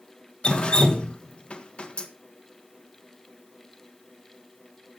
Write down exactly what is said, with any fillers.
(no speech)